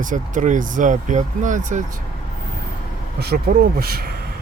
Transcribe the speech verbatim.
п'ятдесят три за п'ятнадцять. А що поробиш?